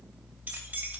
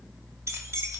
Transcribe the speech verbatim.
(no speech)